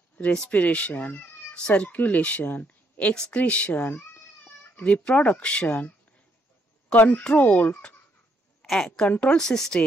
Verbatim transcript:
respiration, circulation, excretion, reproduction, controlled, uh, control system,